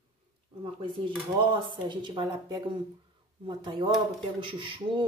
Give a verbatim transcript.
uma coisinha de roça, a gente vai lá, pega um, uma taioba, pega um chuchu,